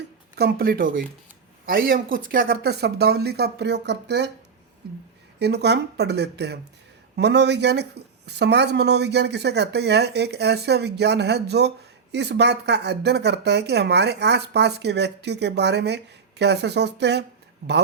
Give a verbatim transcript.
Complete हो गई। आइए हम कुछ क्या करते हैं, शब्दावली का प्रयोग करते हैं, इनको हम पढ़ लेते हैं। मनोवैज्ञानिक समाज मनोविज्ञान किसे कहते हैं? यह एक ऐसा विज्ञान है जो इस बात का अध्ययन करता है कि हमारे आसपास के व्यक्तियों के बारे में कैसे सोचते हैं,